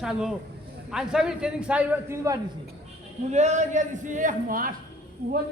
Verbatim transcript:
চালো আনসাবি ট্রেনিং চাই তিনবার দিছি তুলে গিয়ে দিছি এক মাস